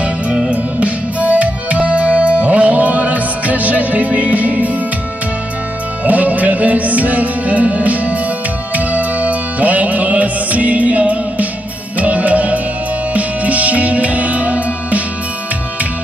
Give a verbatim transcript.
О, разкажете ми, о, къде сте, толкова синя, добра тишина.